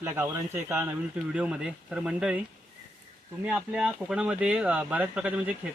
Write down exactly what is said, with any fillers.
आपल्या गावरांच्या एका नवीन व्हिडिओमध्ये. तर मंडळी, तुम्ही आपल्या कोकणामध्ये बऱ्याच प्रकारचे म्हणजे खेळ